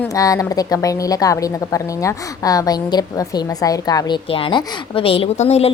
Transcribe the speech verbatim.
നമ്മുടെ തെക്കമ്പഴനിയിലെ കാവടി എന്നൊക്കെ പറഞ്ഞു കഴിഞ്ഞാൽ ഭയങ്കര ഫേമസ് ആയ ഒരു കാവടിയൊക്കെയാണ്. അപ്പോൾ വെയിൽ കുത്തൊന്നും ഇല്ലല്ലോ